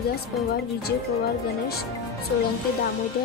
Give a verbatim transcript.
Vilas Pawar, Vijay Pawar, Ganesh Solanke, Damodar